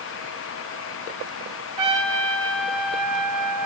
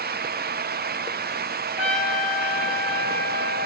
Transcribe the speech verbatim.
(no speech)